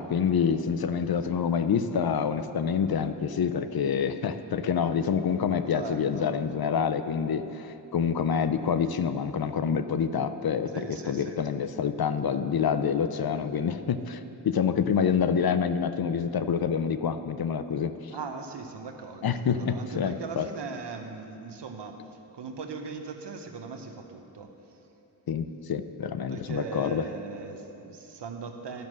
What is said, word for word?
quindi sinceramente dato che non l'ho mai vista, onestamente anche sì, perché, perché no, diciamo comunque a me piace viaggiare in generale, quindi comunque a me di qua vicino mancano ancora un bel po' di tappe Sì, perché sto sì, sì. direttamente saltando al di là dell'oceano, quindi diciamo che prima di andare di là è meglio un attimo visitare quello che abbiamo di qua, mettiamola così. Ah, sì, sono d'accordo, secondo me, anche Sì, perché alla infatti. fine, mh, insomma, con un po' di organizzazione, secondo me si fa tutto. Sì, sì, veramente, sono d'accordo. Perché s- stando attenti